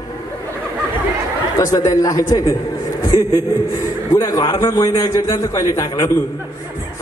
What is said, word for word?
कसलाई त्यहाँ लागेको छैन बुढा घरमा महिना एकचोटि जान्छ कहिले टाक लाउनु